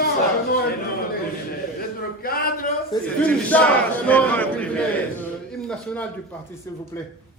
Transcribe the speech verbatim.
numéro quatre. C'est une charge, Hymne national du parti, s'il vous plaît.